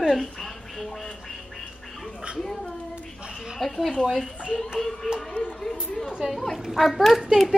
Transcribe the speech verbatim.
Okay, boys. Our birthday